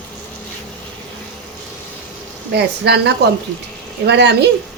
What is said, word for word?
ব্যাস রান্না কমপ্লিট। এবারে আমি